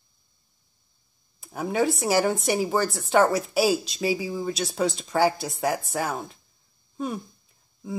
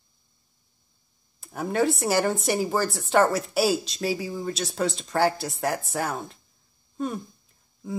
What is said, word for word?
I'm noticing I don't see any words that start with H. Maybe we were just supposed to practice that sound. Hmm.